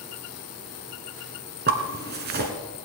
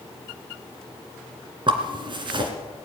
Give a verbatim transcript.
(no speech)